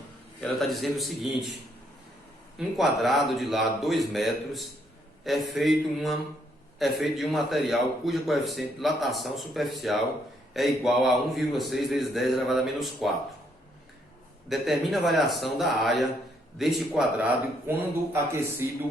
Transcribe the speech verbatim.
ela está dizendo o seguinte: um quadrado de lado dois metros é feito, uma, é feito de um material cujo coeficiente de dilatação superficial é igual a um vírgula seis vezes dez elevado a menos quatro. Determina a variação da área deste quadrado quando aquecido